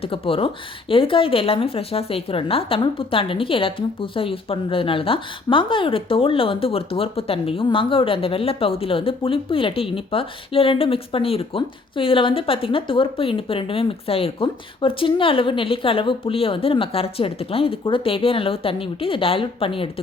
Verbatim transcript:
எடுத்துக்க போகிறோம். எதுக்காக இது எல்லாமே ஃப்ரெஷ்ஷாக சேர்க்குறோன்னா, தமிழ் புத்தாண்டன்னைக்கு எல்லாத்தையுமே புதுசாக யூஸ் பண்ணுறதுனால தான். மாங்காயோட தோலில் வந்து ஒரு துவர்ப்பு தன்மையும், மாங்காயோட அந்த வெள்ளை பகுதியில் வந்து புளிப்பு இல்லாட்டி இனிப்பாக இல்லை ரெண்டும் மிக்ஸ் பண்ணி இருக்கும். ஸோ இதில் வந்து பார்த்திங்கன்னா துவர்ப்பு இனிப்பு ரெண்டுமே மிக்ஸ் ஆகிருக்கும். ஒரு சின்ன அளவு நெல்லிக்காய் அளவு புளியை வந்து நம்ம கரைச்சி எடுத்துக்கலாம். இது கூட தேவையான அளவு தண்ணி விட்டு இதை டைல்யூட் பண்ணி எடுத்துக்கணும்.